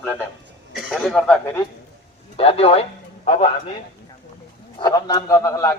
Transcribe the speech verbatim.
त्यसले गर्दाखेरि ध्यान दिउँ है। अब हामी श्रमदान गर्नको लागि